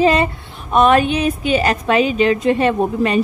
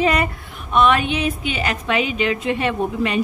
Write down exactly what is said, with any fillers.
है और ये इसके एक्सपायरी डेट जो है वो भी मेंशन